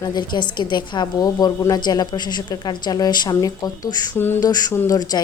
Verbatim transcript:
আপনাদেরকে আজকে দেখাবো বরগুনা জেলা প্রশাসকের কার্যালয়ের সামনে কত সুন্দর সুন্দর জায়গা।